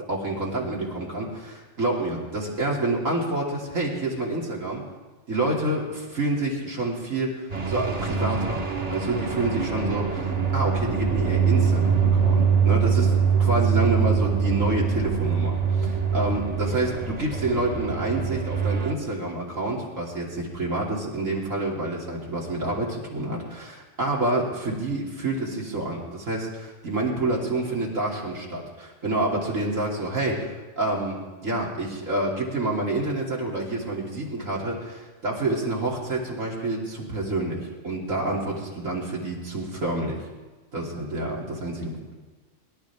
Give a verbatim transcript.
auch in Kontakt mit dir kommen kann. Glaub mir, dass erst wenn du antwortest, hey, hier ist mein Instagram, die Leute fühlen sich schon viel so privater. Also die fühlen sich schon so, ah, okay, die gibt mir ihr Instagram. Ne, das ist quasi, sagen wir mal so, die neue Telefonnummer. Ähm, das heißt, du gibst den Leuten eine Einsicht auf deinen Instagram-Account, was jetzt nicht privat ist in dem Falle, weil es halt was mit Arbeit zu tun hat. Aber für die fühlt es sich so an. Das heißt, die Manipulation findet da schon statt. Wenn du aber zu denen sagst, so, hey, ähm, ja, ich äh, gebe dir mal meine Internetseite oder hier ist meine Visitenkarte, dafür ist eine Hochzeit zum Beispiel zu persönlich. Und da antwortest du dann für die zu förmlich. Das ist der, das einzige